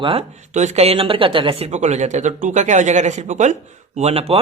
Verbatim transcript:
होगा तो इसका ए नंबर क्या होता है रेसिप्रोकल हो जाता है। तो टू का क्या हो जाएगा रेसिप्रोकल वन अपॉन